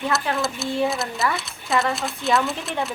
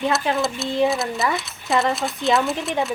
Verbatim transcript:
pihak yang lebih rendah secara sosial mungkin tidak